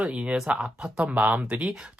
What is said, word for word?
인해서 아팠던 마음들이